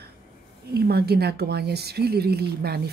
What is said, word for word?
Yung mga ginagawa niya is really, really manifest.